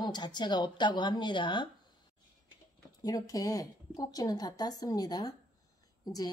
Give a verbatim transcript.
자체가 없다고 합니다. 이렇게 꼭지는 다 땄습니다. 이제